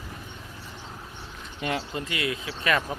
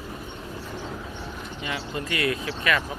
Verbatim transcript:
เนี่ยพื้นที่แคบๆครับ